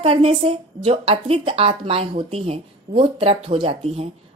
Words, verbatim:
करने से जो अतिरिक्त आत्माएं होती हैं वो तृप्त हो जाती हैं